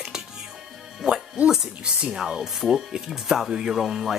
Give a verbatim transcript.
Continue. What? Listen, you senile old fool. If you value your own life,